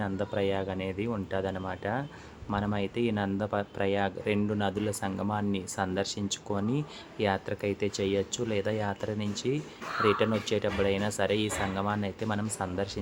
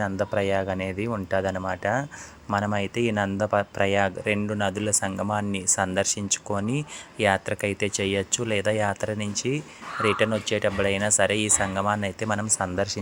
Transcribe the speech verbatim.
నందప్రయాగ్ అనేది ఉంటుందన్నమాట. మనమైతే ఈ నంద ప్రయాగ్ రెండు నదుల సంగమాన్ని సందర్శించుకొని యాత్రకైతే చేయొచ్చు, లేదా యాత్ర నుంచి రిటర్న్ వచ్చేటప్పుడైనా సరే ఈ సంగమాన్ని అయితే మనం సందర్శి